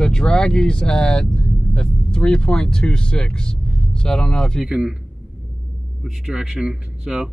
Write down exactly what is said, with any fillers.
The draggy's at a three point two six, so I don't know if you can, which direction, so